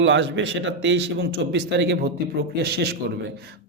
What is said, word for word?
আসবে সেটা তেইশ এবং চব্বিশ তারিখে ভর্তি প্রক্রিয়া শেষ করবে।